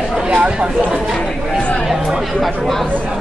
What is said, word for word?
Yeah, our car